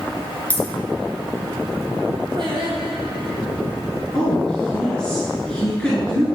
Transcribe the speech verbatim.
Oh, yes, he could do